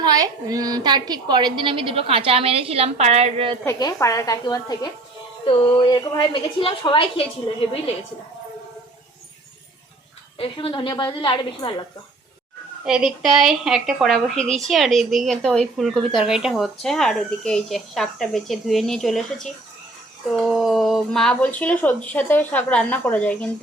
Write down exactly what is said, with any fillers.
হয় তার ঠিক পরের দিন আমি দুটো কাঁচা আম এনেছিলাম পাড়ার থেকে, পাড়ার কাকিমার থেকে। তো এরকমভাবে মেখেছিলাম, সবাই খেয়েছিল, হেভি লেগেছিল। এর সঙ্গে ধনিয়া পাতা দিলে আরও বেশি ভালো লাগতো। এদিকটায় একটা কড়া বসিয়ে দিয়েছি, আর এদিকে তো ওই ফুলকপি তরকারিটা হচ্ছে, আর ওদিকে এই যে শাকটা বেছে ধুয়ে নিয়ে চলে এসেছি। তো মা বলছিল সবজির সাথে শাক রান্না করা যায়, কিন্তু